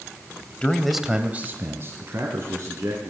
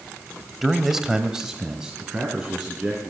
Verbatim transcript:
During this time of suspense, the trappers were subjected